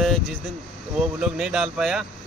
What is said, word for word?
जिस दिन वो लोग नहीं डाल पाया